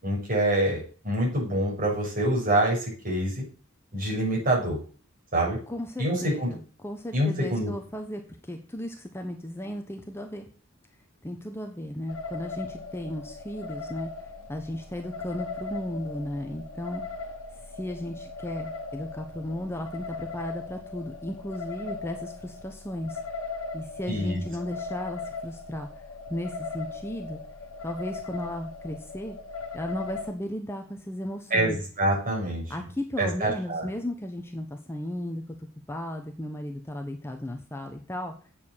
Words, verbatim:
um que é muito bom para você usar esse case de limitador, sabe. Com E um certeza, segundo com e um certeza é isso que eu segundo vou fazer, porque tudo isso que você está me dizendo tem tudo a ver. Tem tudo a ver, né? Quando a gente tem os filhos, né, a gente está educando para o mundo, né? Então, se a gente quer educar para o mundo, ela tem que estar preparada para tudo, inclusive para essas frustrações. E se a gente não isso. deixar ela se frustrar nesse sentido, talvez quando ela crescer, ela não vai saber lidar com essas emoções. Exatamente. Aqui, pelo Essa é a menos, chave. mesmo que a gente não tá saindo, que eu tô ocupada, que meu marido tá lá deitado na sala e tal,